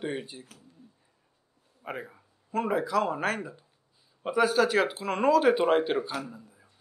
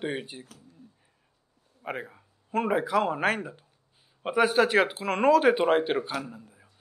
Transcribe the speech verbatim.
というあれが本来観はないんだと。私たちがこの脳で捉えている観なんだよ。